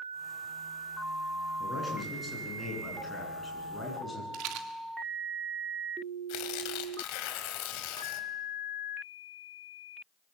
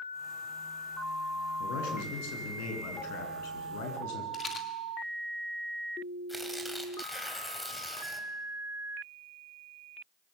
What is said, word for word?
The rush was instantly made by the trappers, with rifles and...